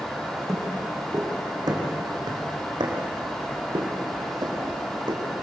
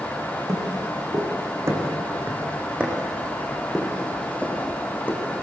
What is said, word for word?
(no speech)